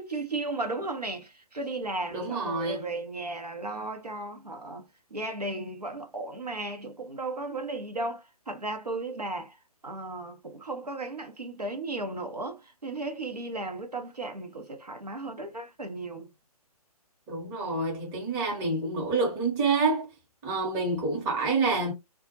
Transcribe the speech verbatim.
chill chill mà, đúng hông nè? Cứ đi làm Đúng xong rồi rồi. về nhà là lo cho hả, gia đình vẫn ổn mà, chứ cũng đâu có vấn đề gì đâu. Thật ra tôi với bà, ờ, cũng không có gánh nặng kinh tế nhiều nữa, nên thế khi đi làm với tâm trạng mình cũng sẽ thoải mái hơn rất rất là nhiều. Đúng rồi, thì tính ra mình cũng nỗ lực muốn chết, ờ, mình cũng phải là